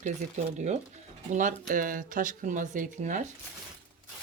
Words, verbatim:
lezzetli oluyor. Bunlar e, taş kırma zeytinler.